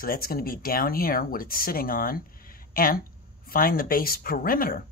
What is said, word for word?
So that's going to be down here, what it's sitting on, and find the base perimeter